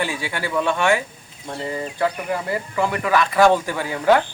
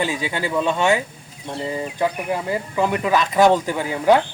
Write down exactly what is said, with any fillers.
যেখানে বলা হয় মানে চট্টগ্রামের টমেটোর আখড়া বলতে পারি আমরা।